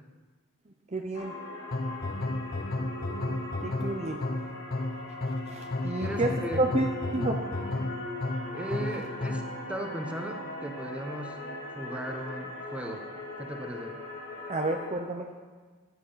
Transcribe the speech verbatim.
Qué bien. Y qué bien. ¿Y qué has estado haciendo? Eh, he estado pensando que podríamos jugar un juego. ¿Qué te parece? A ver, cuéntame.